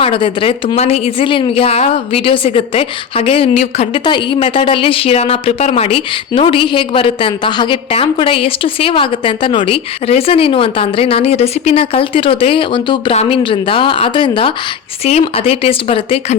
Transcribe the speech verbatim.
ಮಾಡೋದಿದ್ರೆ ತುಂಬಾ ಈಸಿಲಿ ನಿಮಗೆ ಆ ವಿಡಿಯೋ ಸಿಗುತ್ತೆ. ಹಾಗೆ ನೀವು ಖಂಡಿತ ಈ ಮೆಥಡಲ್ಲಿ ಶೀರಾನ ಪ್ರಿಪೇರ್ ಮಾಡಿ ನೋಡಿ ಹೇಗೆ ಬರುತ್ತೆ ಅಂತ. ಹಾಗೆ ಟೈಮ್ ಕೂಡ ಎಷ್ಟು ಸೇವ್ ಆಗುತ್ತೆ ಅಂತ ನೋಡಿ. ರೀಸನ್ ಏನು ಅಂತ ಅಂದರೆ ನಾನು ಈ ರೆಸಿಪಿನ ಕಲ್ತಿರೋದೇ ಒಂದು ಬ್ರಾಹ್ಮಿನ್ರಿಂದ, ಆದ್ರಿಂದ ಸೇಮ್ ಅದೇ ಟೇಸ್ಟ್ ಬರುತ್ತೆ.